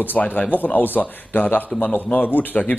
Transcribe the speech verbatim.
zwei, drei Wochen aussah, da dachte man noch, na gut, da gibt